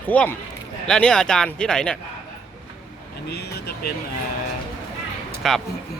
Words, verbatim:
ท่วมและนี่อาจารย์ที่ไหนเนี่ยอันนี้ก็จะเป็นครับ